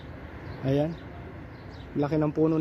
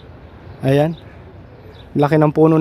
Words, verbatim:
Ayan. Laki ng puno